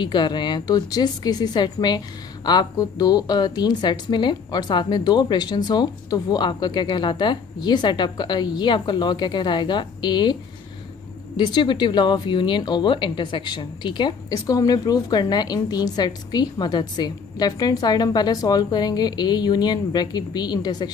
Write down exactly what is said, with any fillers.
कर रहे हैं। तो जिस किसी सेट में आपको दो तीन सेट्स मिले और साथ में दो ऑपरेशंस हो तो वो आपका क्या कहलाता है, ये सेट आपका ये आपका लॉ क्या कहलाएगा, ए distributive law of union over intersection. ठीक है, इसको हमने प्रूव करना है इन तीन सेट्स की मदद से। लेफ्ट हैंड साइड हम पहले सॉल्व करेंगे, A union bracket B intersection